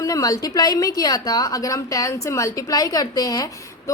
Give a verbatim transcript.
हमने मल्टीप्लाई में किया था, अगर हम टेन से मल्टीप्लाई करते हैं तो